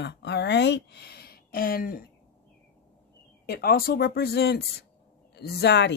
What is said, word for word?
all right? And it also represents Zadi.